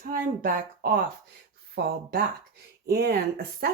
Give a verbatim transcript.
time, back off, fall back, and assess